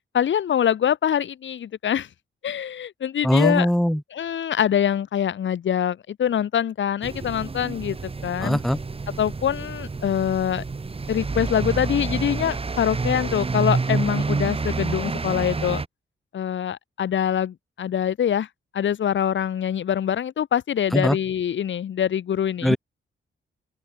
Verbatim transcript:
"Kalian mau lagu apa hari ini?" Gitu kan. Nanti dia Oh. mhm, ada yang kayak ngajak itu nonton kan, "Ayo kita nonton," gitu Heeh kan. heeh. Ataupun, eee, request lagu tadi, jadinya karaokean tuh kalau emang udah segedung sekolah itu, eee, ada lag ada itu ya, ada suara orang nyanyi bareng-bareng itu pasti deh Heeh. dari ini, dari guru ini. Dari